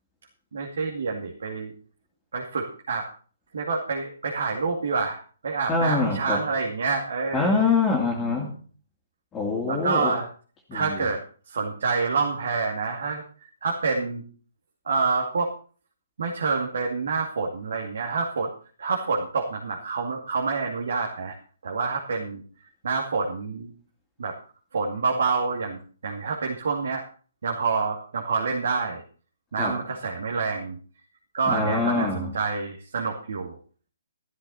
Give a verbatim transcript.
ไม่ใช่เรียนดิไปไปฝึกอาบเรียกว่าไปไปถ่ายรูปดีกว่าไปอาบน้ำให้ช้างอะไรอย่างเงี้ยเอออ่าอ่าฮะโอ้แล้วก็ถ้าเกิดสนใจล่องแพนะถ้าถ้าเป็นเอ่อพวกไม่เชิงเป็นหน้าฝนอะไรอย่างเงี้ยถ้าฝนถ้าฝนตกหนักๆเขาเขาไม่อนุญาตนะแต่ว่าถ้าเป็นหน้าฝนแบบฝนเบาๆอย่างอย่างถ้าเป็นช่วงเนี้ยยังพอยังพอเล่นได้น้ำกระแสไม่แรงก็อันนี้ก็น่าสนใจสนุกอยู่